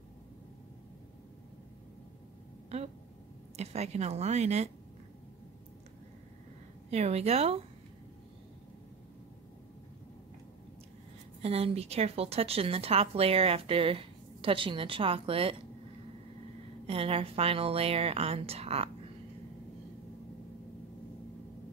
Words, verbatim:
Oh, if I can align it. There we go. And then be careful touching the top layer after touching the chocolate. And our final layer on top.